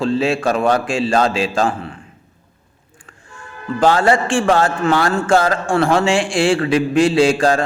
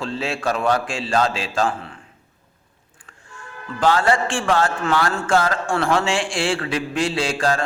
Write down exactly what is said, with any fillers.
खुले करवा के ला देता हूँ। बालक की बात मानकर उन्होंने एक डिब्बी लेकर